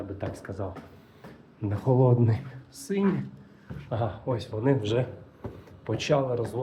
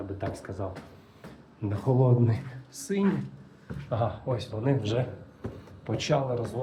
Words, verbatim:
я би так сказав, на холодний синій. Ага, ось вони вже почали розводити.